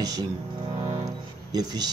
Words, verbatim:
心，也fi